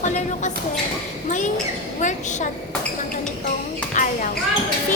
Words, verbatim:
Kalaro kasi may workshop ng ganitong araw.